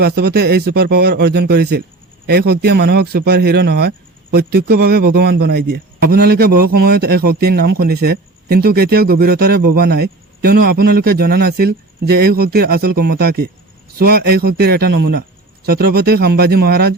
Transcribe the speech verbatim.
বাস্তৱতে এই super power অৰ্জন কৰিছিল। এই শক্তিয়ে মানুহক ছুপাৰ হিৰো নহয় প্ৰত্যক্ষভাৱে ভগৱান বনাই দিয়ে। আপোনালোকে বহু সময়ত এই শক্তিৰ নাম শুনিছে, কিন্তু কেতিয়াও গভীৰতাৰে ভবা নাই, কিয়নো আপোনালোকে জনা নাছিল যে এই শক্তিৰ আচল ক্ষমতা কি। চোৱা এই শক্তিৰ এটা নমুনা। ছত্ৰপতি সম্ভাজী মহাৰাজ